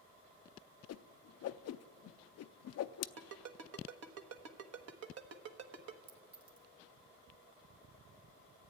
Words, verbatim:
(no speech)